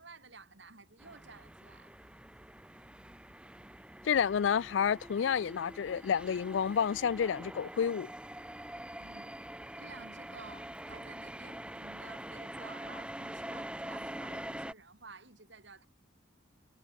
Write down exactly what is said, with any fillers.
的两个男孩子又站了起来。这两个男孩同样也拿着两个荧光棒向这两只狗挥舞。